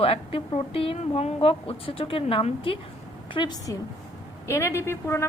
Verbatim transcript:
একটি প্রোটিন ভঙ্গক উৎসেচকের নাম কি? ট্রিপসিন। এনএডিপি পুরো নাম